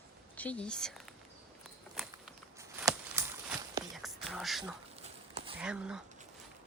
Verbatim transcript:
чиїсь. Як страшно, темно.